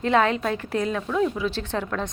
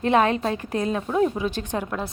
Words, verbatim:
ఇలా ఆయిల్ పైకి తేలినప్పుడు ఇప్పుడు రుచికి సరిపడా